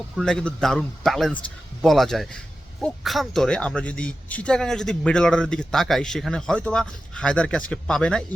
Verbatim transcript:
খুলনা কিন্তু দারুণ ব্যালেন্সড বলা যায়। পক্ষান্তরে আমরা যদি চিটাগাংয়ের যদি মিডল অর্ডারের দিকে তাকাই, সেখানে হয়তোবা হায়দার ক্যাচকে পাবে না।